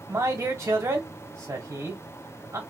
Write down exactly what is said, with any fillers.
"My dear children," said he,